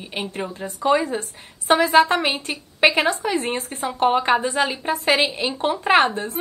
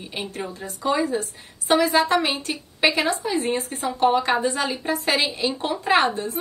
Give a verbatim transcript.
entre outras coisas, são exatamente pequenas coisinhas que são colocadas ali para serem encontradas.